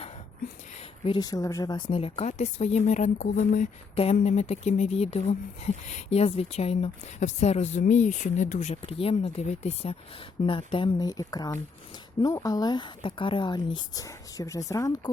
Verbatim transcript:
Вирішила вже вас не лякати своїми ранковими, темними такими відео. Я, звичайно, все розумію, що не дуже приємно дивитися на темний екран. Ну, але така реальність, що вже зранку